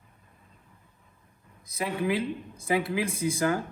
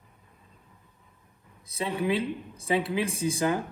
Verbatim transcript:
cinq mille, cinq mille six cents.